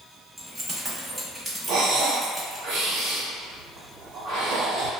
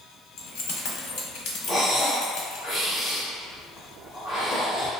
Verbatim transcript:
(no speech)